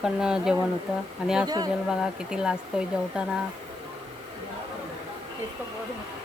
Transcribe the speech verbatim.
कडनं जेवण होतं आणि हा सुजल बघा किती लाजतोय जेवताना.